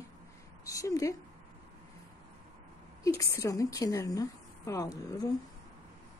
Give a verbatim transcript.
Şimdi ilk sıranın kenarına bağlıyorum.